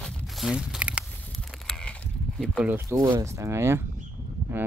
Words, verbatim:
¿Ven? Y pues los tubos están allá.